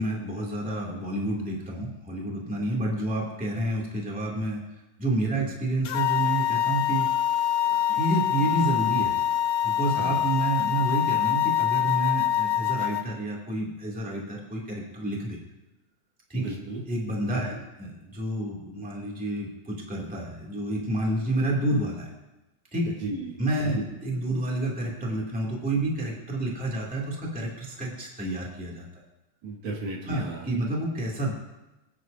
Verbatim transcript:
मैं बहुत ज़्यादा बॉलीवुड देखता हूँ, हॉलीवुड उतना नहीं है, बट जो आप कह रहे हैं उसके जवाब में जो मेरा एक्सपीरियंस है वो मैं ये कहता हूँ कि ये ये भी ज़रूरी है। बिकॉज़ हाँ, आप मैं मैं वही कह रहा हूँ कि अगर मैं ए एज़ अ राइटर या कोई एज़ अ राइटर कोई कैरेक्टर लिख दे, ठीक है? बिल्कुल। एक बंदा है अ, जो मान लीजिए कुछ करता है, जो एक मान लीजिए मेरा दूध वाला है, ठीक है? जी। मैं हुँ, एक दूध वाले का कैरेक्टर लिख रहा हूँ, तो कोई भी कैरेक्टर लिखा जाता है तो उसका कैरेक्टर स्केच तैयार किया जाता है। डेफ़िनिटली हाँ, हाँ। कि मतलब वो कैसा